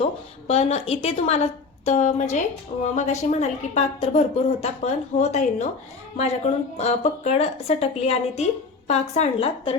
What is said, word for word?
पण इथे तुम्हाला तर म्हणजे मगाशी म्हणाल की पाक तर भरपूर होता, पण हो ताईंनो माझ्याकडून पक्कड सटकली आणि ती पाक सांडला. तर